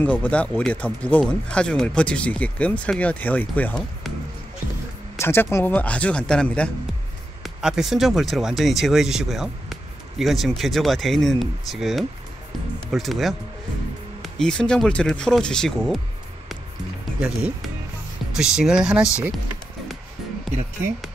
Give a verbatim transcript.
것보다 오히려 더 무거운 하중을 버틸 수 있게끔 설계가 되어 있고요. 장착 방법은 아주 간단합니다. 앞에 순정 볼트를 완전히 제거해 주시고요. 이건 지금 개조가 되어 있는 지금 볼트고요. 이 순정 볼트를 풀어 주시고 여기 부싱을 하나씩 이렇게